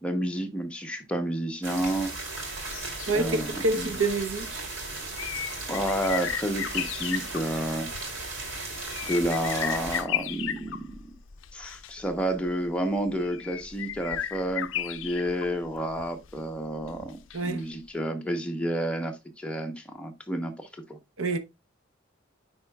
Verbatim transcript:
la musique, même si je suis pas musicien. Ouais, euh, t'écoutes quel type de musique? Ouais, très éclectique. Euh, de la... Ça va de vraiment de classique à la funk, au reggae, au rap, euh, ouais. musique euh, brésilienne, africaine, enfin tout et n'importe quoi. Oui.